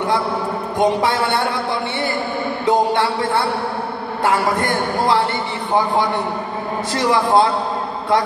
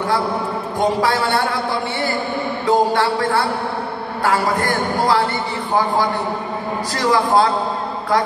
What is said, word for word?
ครับผมไปมาแล้วนะครับตอนนี้โด่งดังไปทั้งต่างประเทศเมื่อวานนี้มีคอร์สคอร์สหนึ่งชื่อว่าคอร์ส